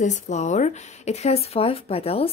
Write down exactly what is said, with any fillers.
this flower. It has five petals